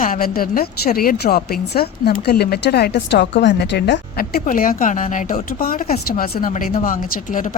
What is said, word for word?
ലാവൻഡറിൻ്റെ ചെറിയ ഡ്രോപ്പിങ്സ് നമുക്ക് ലിമിറ്റഡ് ആയിട്ട് സ്റ്റോക്ക് വന്നിട്ടുണ്ട്. അടിപൊളിയാ കാണാനായിട്ട്. ഒരുപാട് കസ്റ്റമേഴ്സ് നമ്മുടെ ഇന്ന് വാങ്ങിച്ചിട്ടുള്ള ഒരു